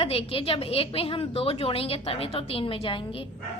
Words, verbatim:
देखिए जब एक में हम दो जोड़ेंगे तभी तो तीन में जाएंगे।